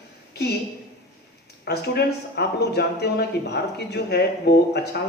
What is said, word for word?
कि स्टूडेंट्स आप लोग जानते हो ना कि भारत की जो है वो अक्षांश